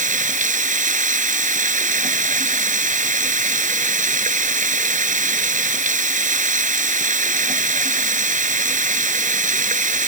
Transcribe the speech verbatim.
(no speech)